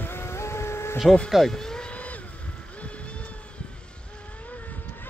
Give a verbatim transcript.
Ga zo even kijken.